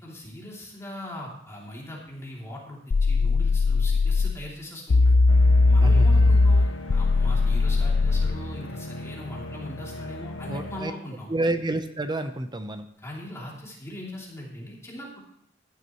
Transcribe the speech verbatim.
తను సీరియస్‌గా ఆ మైదా పిండి, వాటర్ తెచ్చి నూడిల్స్ సీరియస్‌గా తయారు చేసేస్తుంటాడు. ఓకే. మనమేమనుకుంటాం, అమ్మా! హీరో స్టార్ట్ చేసాడు. ఇంక సరైన వంటలు వండేస్తాడేమో అన్నట్టు మనం ఓకే. అనుకుంటాం. హీరోయే గెలుస్తాడు అనుకుంటాం మనం. కానీ లాస్ట్ హీరో ఏం చేస్తాడంటే అండి చిన్నప్పుడు